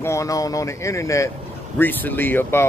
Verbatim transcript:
going on on the internet recently about